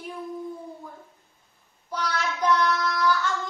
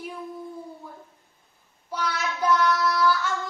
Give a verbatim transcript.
Yun. Pada ang